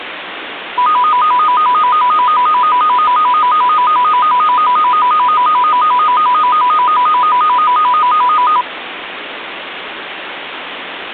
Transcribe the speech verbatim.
(no speech)